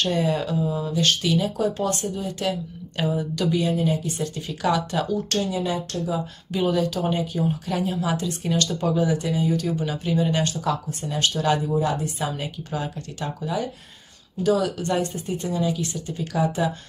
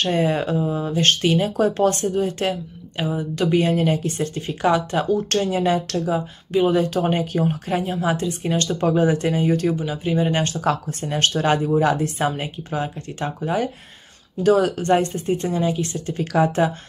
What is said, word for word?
veštine koje posjedujete, dobijanje nekih sertifikata, učenje nečega, bilo da je to neki ono krajnje amaterski, nešto pogledate na YouTube-u, na primjer nešto kako se nešto radi, uradi sam neki projekat i tako dalje, do zaista sticanja nekih sertifikata